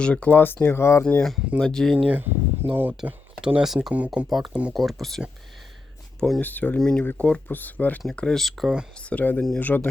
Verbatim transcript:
Дуже класні, гарні, надійні ноути в тонесенькому компактному корпусі. Повністю алюмінієвий корпус, верхня кришка, всередині жодних